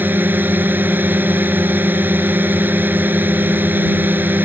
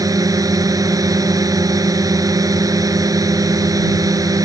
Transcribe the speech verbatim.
(no speech)